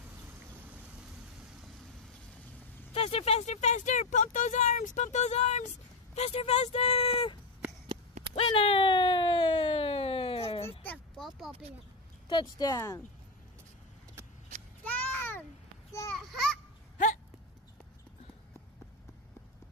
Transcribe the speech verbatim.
Faster, faster, faster! Pump those arms! Pump those arms! Faster, faster! Winner! Touchdown! Down! Hut!